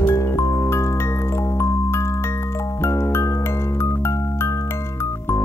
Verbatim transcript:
(no speech)